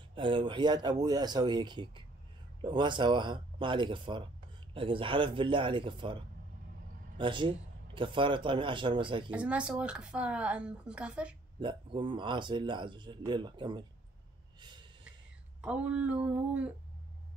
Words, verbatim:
وحياة أبوي أسوي هيك هيك، لو ما سواها ما عليه كفارة، لكن إذا حلف بالله عليه كفارة. ماشي؟ كفارة طعمي عشر مساكين. إذا ما سوى الكفارة بكون كافر؟ لا، بكون عاصي لله عز وجل. يلا كمل. قوله